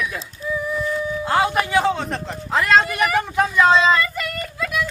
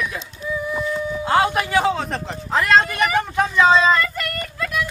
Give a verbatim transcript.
आओ तो ये हो सब कुछ। अरे आओ तो ये तुम समझाओ यार।